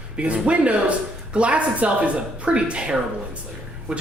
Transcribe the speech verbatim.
Because mm-hmm. Windows, glass itself is a pretty terrible insulator.